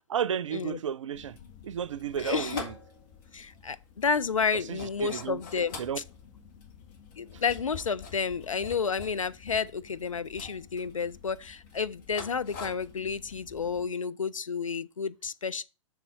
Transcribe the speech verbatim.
How then do you go Mm. through ovulation? If you want to give birth, how will you do it? Uh, That's Or why since you say they most don't, of them, they don't. like most of them, I know. I mean, I've heard okay, there might be issue with giving birth, but if there's how they can regulate it, or you know, go to a good special.